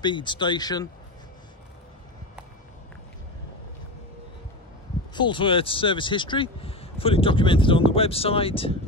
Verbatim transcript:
speed station. Full Toyota service history, fully documented on the website.